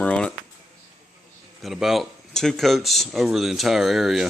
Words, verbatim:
on it. Got about two coats over the entire area.